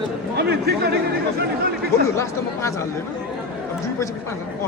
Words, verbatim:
बोल्नु लास्टमा पाँच हाल्दैन दुई पछि पाँच